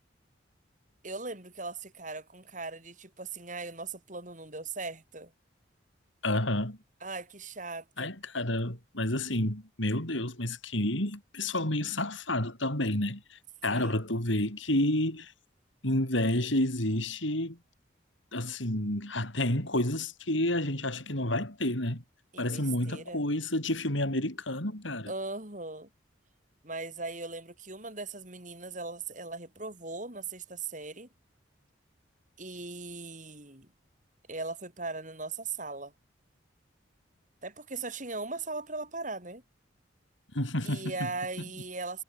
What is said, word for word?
Eu lembro que elas ficaram com cara de tipo assim, ai, o nosso plano não deu certo. Aham. Ai, que chato. Ai, cara, mas assim, meu Deus, mas que pessoal meio safado também, né? Cara, pra Sim. tu ver que inveja existe, assim, até em coisas que a gente acha que não vai ter, né? E Parece muita besteira. coisa de filme americano, cara. Aham. Mas aí eu lembro que uma dessas meninas, ela, ela reprovou na sexta série e ela foi parar na nossa sala. Até porque só tinha uma sala pra ela parar, né? E aí ela